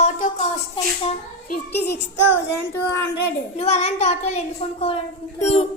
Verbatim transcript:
Auto cost ఎంత? Fifty six thousand two hundred. నువ్వు అలాంటి ఆటోలు ఎన్ని కొనుక్కోవాలనుకుంటున్నావు?